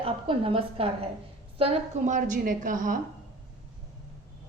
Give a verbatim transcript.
आपको नमस्कार है। सनत कुमार जी ने कहा,